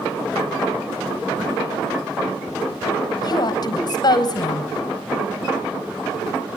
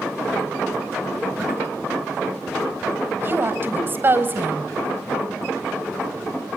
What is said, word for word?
You have to expose him.